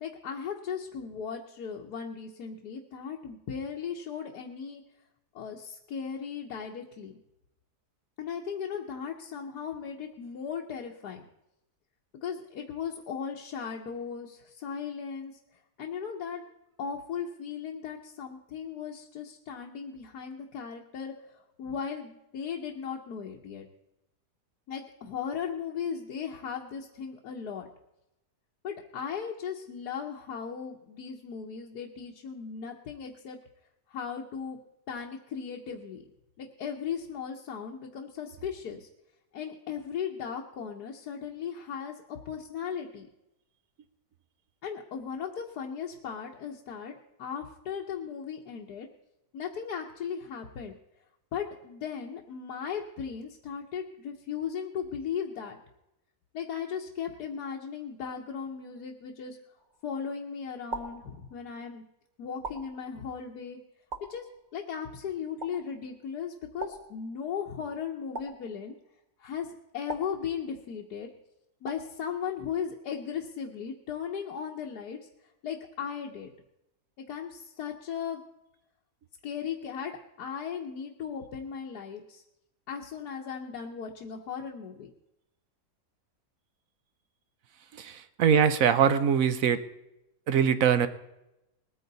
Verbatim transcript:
Like I have just watched uh, one recently that barely showed any uh, scary directly, and I think you know that somehow made it more terrifying because it was all shadows, silence, and you know that awful feeling that something was just standing behind the character while they did not know it yet. Like horror movies, they have this thing a lot, but I just love how these movies they teach you nothing except how to panic creatively. Like every small sound becomes suspicious, and every dark corner suddenly has a personality. And one of the funniest part is that after the movie ended, nothing actually happened. But then my brain started refusing to believe that. Like I just kept imagining background music which is following me around when I am walking in my hallway, which is like absolutely ridiculous because no horror movie villain has ever been defeated by someone who is aggressively turning on the lights like I did. Like I'm such a scary cat. I need to open my lights as soon as I'm done watching a horror movie. I mean, I swear, horror movies they really turn